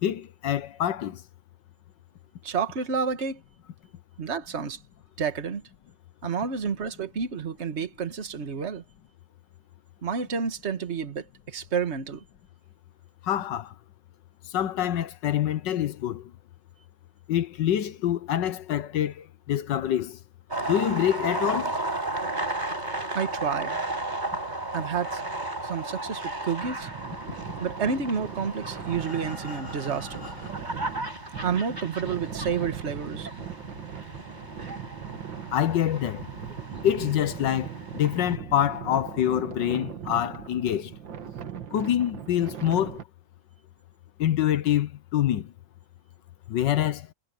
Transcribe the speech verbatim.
hit at parties. Chocolate lava cake? That sounds decadent. I'm always impressed by people who can bake consistently well. My attempts tend to be a bit experimental. Haha, sometime experimental is good. It leads to unexpected discoveries. Do you break at all? I try. I've had s- some success with cookies, but anything more complex usually ends in a disaster. I'm more comfortable with savory flavors. I get that. It's just like different part of your brain are engaged. Cooking feels more intuitive to me, whereas